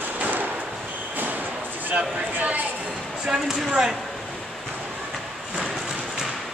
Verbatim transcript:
Keep it up, pretty good. Seven two right.